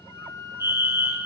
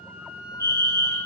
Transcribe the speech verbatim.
(no speech)